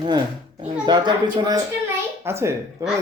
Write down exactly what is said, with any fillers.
হ্যাঁ যার যার পিছনে আছে তোমরা